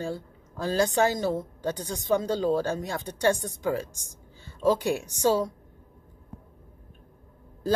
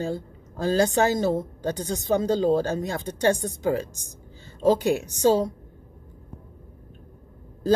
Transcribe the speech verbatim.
unless I know that it is from the Lord, and we have to test the spirits. Okay, so